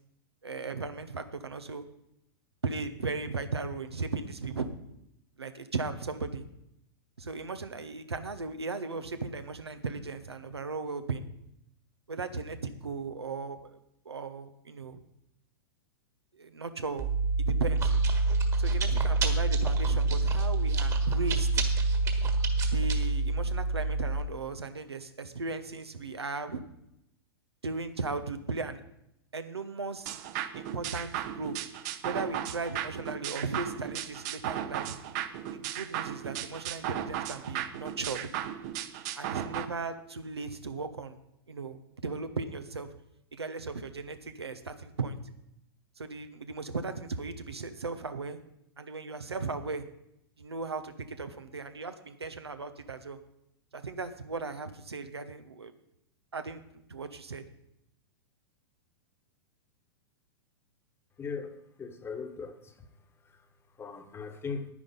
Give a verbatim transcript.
uh, environment factor can also play a very vital role in shaping these people, like a child, somebody. So emotional, it can has a, it has a way of shaping the emotional intelligence and overall well-being, whether genetic or or you know nurture. It depends. So genetics can provide the foundation, but how we have raised the emotional climate around us and then the experiences we have during childhood play an enormous important role, whether we thrive emotionally or face challenges later in life. The good news is that emotional intelligence can be nurtured and it's never too late to work on, you know, developing yourself regardless of your genetic uh, starting point. So the, the most important thing is for you to be self-aware, and when you are self-aware, you know how to take it up from there, and you have to be intentional about it as well. So I think that's what I have to say regarding adding to what you said. Yeah, yes, I love that. Um, and I think